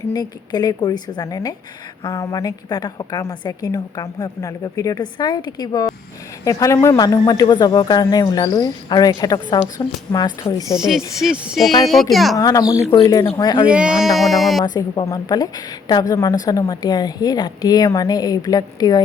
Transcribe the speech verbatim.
এনেই কেলৈ কৰিছোঁ জানেনে, মানে কিবা এটা সকাম আছে, কিনো সকাম হয় আপোনালোকে ভিডিঅ'টো চাই থাকিব। এফালে মই মানুহ মাতিব যাবৰ কাৰণে ওলালোঁ আৰু এখেতক চাওকচোন মাছ ধৰিছে দেই। ককাইকক ইমান আমনি কৰিলে নহয় আৰু ইমান ডাঙৰ ডাঙৰ মাছ এসোপামান পালে। তাৰপিছত মানুহ চানুহ মাতি আহি ৰাতিয়ে মানে এইবিলাক